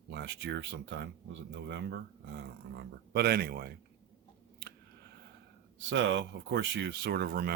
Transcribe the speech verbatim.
last year sometime. Was it November? I don't remember. But anyway, so of course you sort of remember